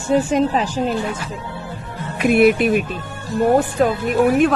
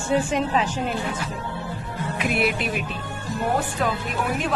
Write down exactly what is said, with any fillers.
Business and fashion industry. Creativity. Most of the only